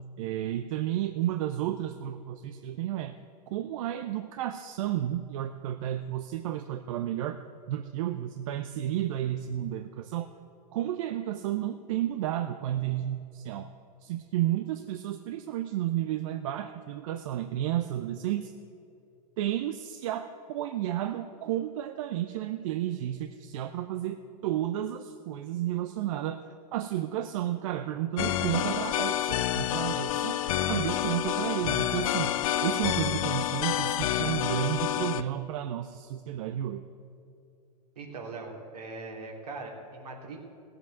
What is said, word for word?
É, e também uma das outras preocupações que eu tenho é como a educação, e eu acho que até você talvez pode falar melhor do que eu, você está inserido aí nesse mundo da educação, como que a educação não tem mudado com a inteligência artificial? Eu sinto que muitas pessoas, principalmente nos níveis mais baixos de educação, né, crianças, adolescentes, têm se apoiado completamente na inteligência artificial para fazer todas as coisas relacionadas à sua educação. Cara, perguntando quanto ela fazer conta para ele. Então, assim, esse é um coisa que eu penso muito, é um grande problema para a nossa sociedade hoje. Então, Léo, é, cara, em matrícula.